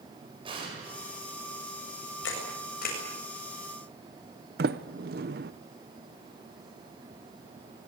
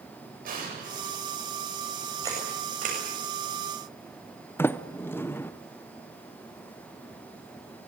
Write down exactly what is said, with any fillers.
(no speech)